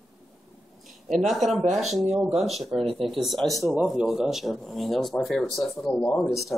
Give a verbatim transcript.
And not that I'm bashing the old Gunship or anything, because I still love the old Gunship. I mean, that was my favorite set for the longest time.